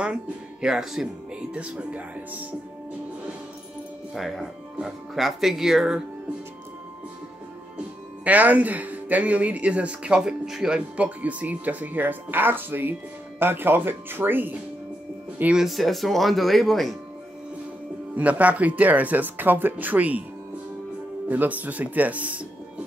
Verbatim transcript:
Here, I actually made this one, guys. By uh, a craft figure. And then you need is this Celtic tree-like book you see just here. It's actually a Celtic tree. It even says so on the labeling. In the back right there, it says Celtic tree. It looks just like this.